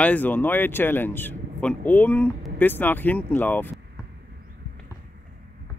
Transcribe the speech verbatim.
Also, neue Challenge. Von oben bis nach hinten laufen.